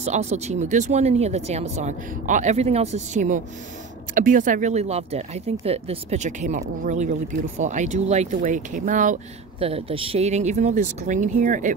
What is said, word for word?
It's also Temu. There's one in here that's Amazon. Uh, everything else is Temu. Because I really loved it. I think that this picture came out really, really beautiful. I do like the way it came out, the the shading. Even though there's green here, it